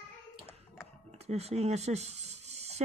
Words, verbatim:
这是应该是。